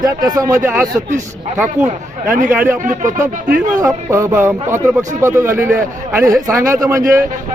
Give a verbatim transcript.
त्या कसामध्ये आज सतीश ठाकूर यांनी गाडी आपली प्रथम तीन पात्र बक्षीस पात्र झालेली आहे आणि हे सांगायचं म्हणजे